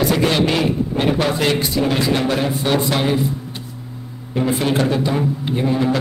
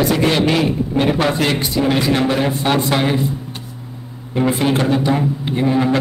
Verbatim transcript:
जैसे कि अभी मेरे पास एक सी एन आई सी नंबर है फोर फाइव, ये मैं फिल कर देता हूँ। ये मेरा नंबर